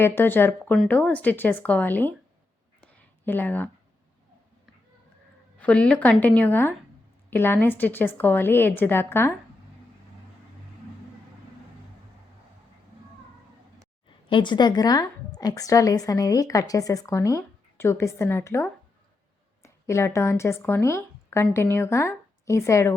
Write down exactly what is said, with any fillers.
చేత్తో జరుపుకుంటూ స్టిచ్ చేసుకోవాలి. ఇలాగా ఫుల్ కంటిన్యూగా ఇలానే స్టిచ్ చేసుకోవాలి ఎడ్జ్ దాకా. ఎడ్జ్ దగ్గర ఎక్స్ట్రా లేస్ అనేది కట్ చేసేసుకొని చూపిస్తున్నట్లు ఇలా టర్న్ చేసుకొని కంటిన్యూగా ఈ సైడ్